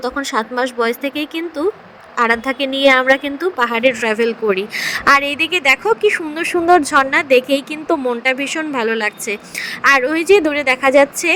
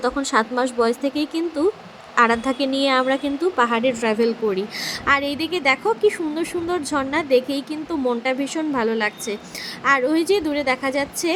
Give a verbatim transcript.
তখন সাত মাস বয়স থেকেই কিন্তু আরাধ্যাকে নিয়ে আমরা কিন্তু পাহাড়ে ট্রাভেল করি। আর এইদিকে দেখো কি সুন্দর সুন্দর ঝর্ণা, দেখেই কিন্তু মনটা ভীষণ ভালো লাগছে। আর ওই যে দূরে দেখা যাচ্ছে